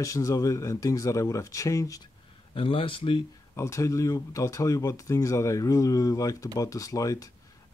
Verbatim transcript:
of it and things that I would have changed. And lastly, I'll tell you I'll tell you about the things that I really really liked about this light